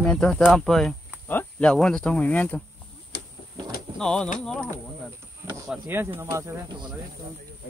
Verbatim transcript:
¿Movimientos estaban pues? ¿Ah? ¿Le abundan estos movimientos? No, no, no los abundan. Con paciencia nomás hacer esto con la vista.